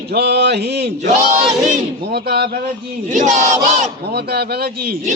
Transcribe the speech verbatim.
জয় হিন্দ, জয় হিন্দ। মমতা ব্যানার্জি জিন্দাবাদ, মমতা ব্যানার্জি।